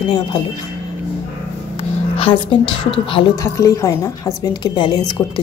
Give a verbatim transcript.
নেওয়া ভালো। হাজব্যান্ড শুধু ভালো থাকলেই হয় না, হাজব্যান্ডকে ব্যালেন্স করতে